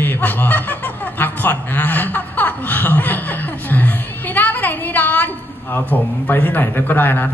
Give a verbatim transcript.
แบบว่าพักผ่อนนะพี่หน้าไปไหนดีดอนผมไปที่ไหนก็ได้นะ